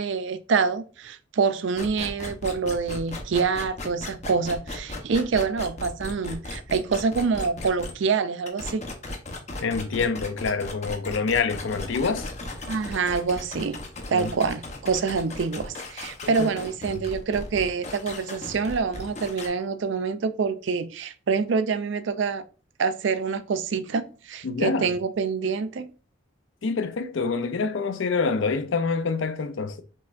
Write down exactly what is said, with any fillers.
eh, estado por su nieve, por lo de esquiar, todas esas cosas. Y que bueno, pasan, hay cosas como coloquiales, algo así. Entiendo, claro, como coloniales, como antiguas. Ajá, algo así, tal Mm. cual, cosas antiguas. Pero bueno, Vicente, yo creo que esta conversación la vamos a terminar en otro momento porque, por ejemplo, ya a mí me toca hacer unas cositas que Ya, tengo pendiente. sí, perfecto. Cuando quieras podemos seguir hablando. Ahí estamos en contacto entonces.